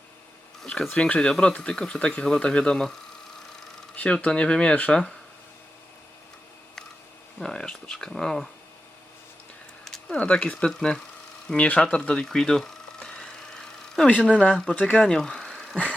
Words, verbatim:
Na przykład zwiększyć obroty, tylko przy takich obrotach wiadomo się to nie wymiesza. No jeszcze troszkę mało. No taki sprytny mieszator do likwidu. Wymyślony na poczekaniu.